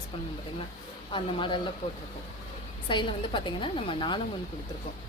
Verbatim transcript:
பண்ணுவோம் பார்த்தீங்களா, அந்த மாடலில் போட்டிருக்கோம். சைடில் வந்து பார்த்திங்கன்னா நம்ம நாலு மூணு கொடுத்துருக்கோம்.